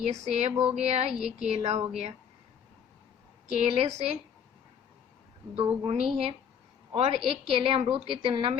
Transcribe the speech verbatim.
ये सेब हो गया, ये केला हो गया। केले से दो गुनी है और एक केले अमरूद की तुलना में